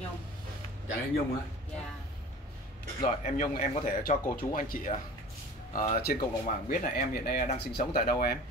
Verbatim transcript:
Nhung. Chàng em Nhung hả? Dạ. Rồi em Nhung, em có thể cho cô chú anh chị à, trên cộng đồng mạng biết là em hiện nay đang sinh sống tại đâu em?